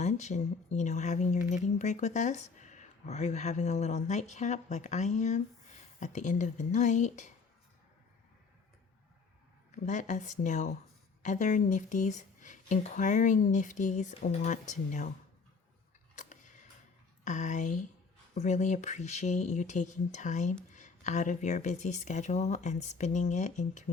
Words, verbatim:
lunch and, you know, having your knitting break with us? Or are you having a little nightcap like I am at the end of the night? Let us know. Other Nifties, inquiring Nifties want to know. I really appreciate you taking time out of your busy schedule and spending it in community.